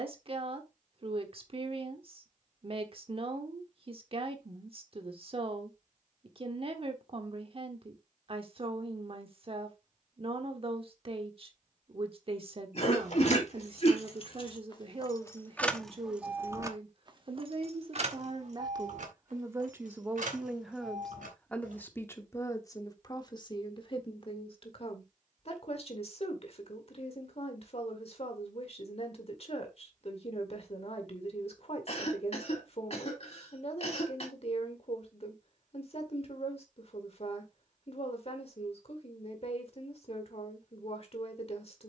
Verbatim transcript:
As God, through experience, makes known his guidance to the soul, it can never comprehend it. I saw in myself none of those stages which they set down, as the song of the treasures of the hills and the hidden jewels of the mine, and the veins of fire and metal, and the virtues of all healing herbs, and of the speech of birds, and of prophecy, and of hidden things to come. That question is so difficult that he is inclined to follow his father's wishes and enter the church, though you know better than I do that he was quite set against that former. Another skinned the deer and quartered them, and set them to roast before the fire, and while the venison was cooking they bathed in the snow torrent and washed away the dust